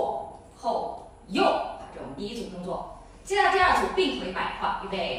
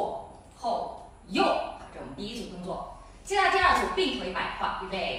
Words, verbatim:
后右，这我们第一组动作。接下来第二组并腿摆胯，预备。